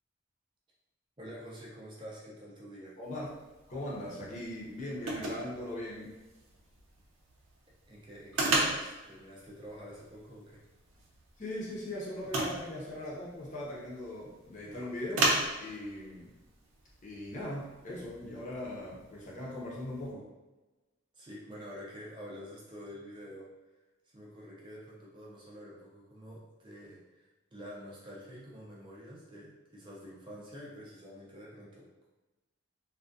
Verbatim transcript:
Hola José, ¿cómo estás? ¿Qué tal tu día? Omar, ¿cómo andas? Aquí bien, bien, acá dándolo bien. ¿En qué, en qué andas? ¿Terminaste de trabajar hace poco o qué? Sí, sí, sí, hace un rato ya hace un rato estaba terminando de editar un video y, y nada, eso. Y ahora pues acá conversando un poco. Sí, bueno, ahora que hablas de esto del video, se me ocurre que de pronto podemos hablar un poco como de la nostalgia y como memorias de quizás de infancia y precisamente de pronto